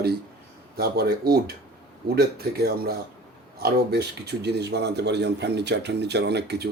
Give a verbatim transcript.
পারি। তারপরে উড উডের থেকে আমরা আরও বেশ কিছু জিনিস বানাতে পারি, যেমন ফার্নিচার ফার্নিচার অনেক কিছু।